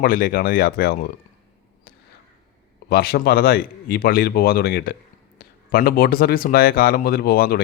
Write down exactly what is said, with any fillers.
പള്ളിയിലേക്കാണ് യാത്രയാവുന്നത്. വർഷം പലതായി ഈ പള്ളിയിൽ പോകാൻ തുടങ്ങിയിട്ട്. പണ്ട് ബോട്ട് സർവീസ് ഉണ്ടായ കാലം മുതൽ പോകാൻ തുടങ്ങി.